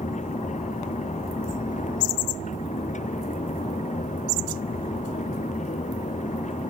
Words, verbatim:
(no speech)